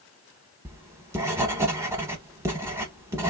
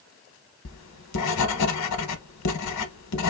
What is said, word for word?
(no speech)